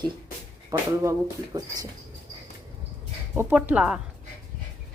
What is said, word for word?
কি পটলবাবু কি করছে? ও পটলা